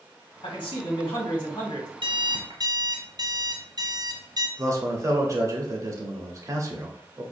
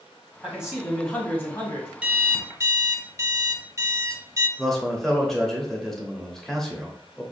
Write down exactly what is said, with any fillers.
I can see them in hundreds and hundreds. Last one of fellow judges, that is the one of Casio.